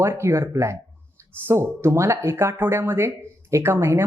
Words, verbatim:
Work your plan. So तुम्हाला एका आठवड्यामध्ये, एका महिन्यामध्ये